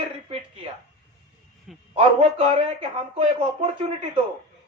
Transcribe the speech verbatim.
repeat किया और वो कह रहे हैं कि हमको एक अपॉर्चुनिटी दो